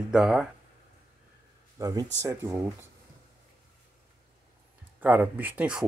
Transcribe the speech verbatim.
Dá, dá vinte e sete volts. Cara, o bicho tem força.